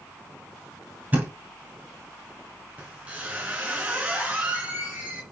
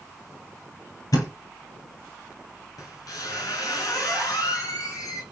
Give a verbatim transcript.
(no speech)